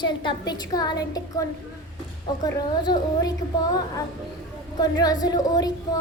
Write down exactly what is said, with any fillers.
తప్పించుకోవాలంటే కొన్ని ఒక రోజు ఊరికి పో కొన్ని రోజులు ఊరికి పో